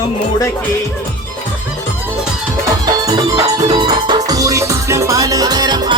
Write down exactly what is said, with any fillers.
മുടക്കി പലതരം